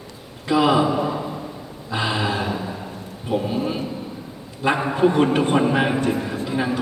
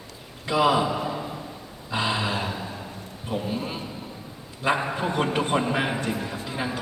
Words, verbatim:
ก็ผมรักพวกคุณทุกคนมากจริงครับที่นั่ง